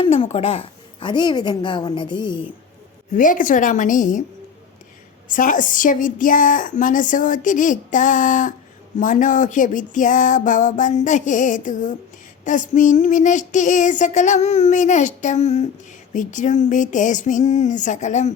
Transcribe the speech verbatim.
ఆనందము కూడా అదే విధంగా ఉన్నది. వివేక చూడమని సాస్య విద్య మనసోతిరిక్త మనోహ్య విద్య భవబంధహేతు తస్మిన్ వినష్టే సకలం వినష్టం విజృంభితేస్మిన్ సకలం